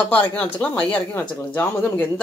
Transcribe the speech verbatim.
தப்பா அரைக்கணும் அரைச்சிக்கலாம், மைய அரைக்கணும் அரைச்சிக்கலாம். ஜாம் வந்து நமக்கு எந்த